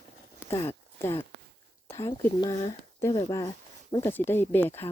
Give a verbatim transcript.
กากจากทางขึ้นมาแต่แบบว่ามันก็สิได้แบกขา